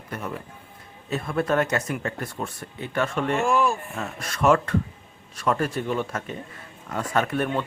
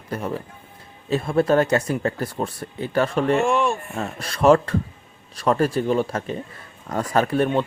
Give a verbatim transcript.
থাকতে হবে। এভাবে তারা ক্যাচিং প্র্যাকটিস করছে। এটা আসলে শর্ট শর্টে যেগুলো থাকে সার্কেলের মধ্যে